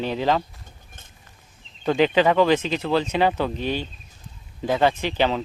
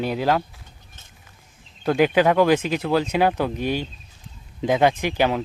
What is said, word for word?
নিয়ে দিলাম। তো দেখতে থাকো, বেশি কিছু বলছি না, তো গিয়েই দেখাচ্ছি কেমন